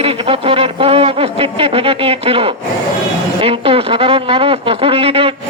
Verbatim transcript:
ত্রিশ বছরের পুরো অবস্থিতি ভেঙে দিয়েছিল, কিন্তু সাধারণ মানুষ মুসল্লিদের